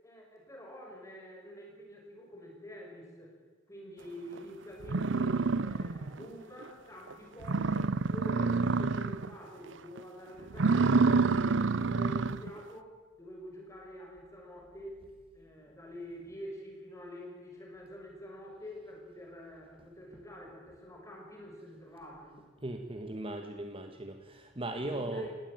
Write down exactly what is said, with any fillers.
Eh, però non è, non è impegnativo come il tennis, quindi inizialmente boom, campi forti, dove devo andare al dovevo giocare a mezzanotte, eh, dalle dieci fino alle undici e mezza mezzanotte per poter, per poter giocare, perché sennò campi non se ne trovavano. Mm, immagino, immagino. Ma io...